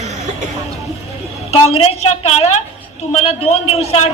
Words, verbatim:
काँग्रेसच्या काळात तुम्हाला दोन दिवसात